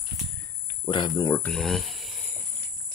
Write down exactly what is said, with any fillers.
what I've been working on.